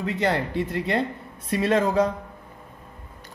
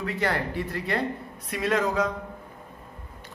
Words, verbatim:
भी क्या है टी थ्री के सिमिलर होगा।